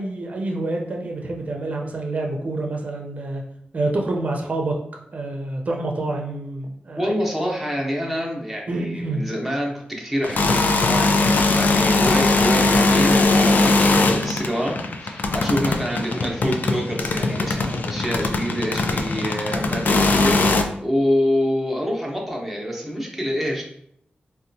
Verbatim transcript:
أي أي هوايات تانية بتحب تعملها، مثلًا لعب كورة مثلًا، آآ تخرج مع أصحابك، آآ تروح مطاعم، آآ والله أي صراحة يعني أنا يعني من زمان كنت كتير أحب المطاعم، يعني هوايتي هواية فعليًا إنه على الإنستجرام أشوف مثلًا اللي هم الfood bloggers يعني إيش أشياء جديدة، إيش في أكلات جديدة، وأروح على المطعم يعني، بس المشكلة إيش؟